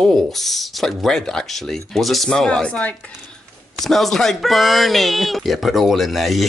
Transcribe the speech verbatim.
sauce. It's like red, actually. What does it, it smell like? Like... Smells like burning. burning. Yeah, put it all in there. Yeah.